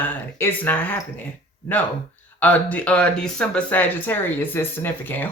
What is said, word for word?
It's not happening. No. Uh, the, uh, December Sagittarius is significant.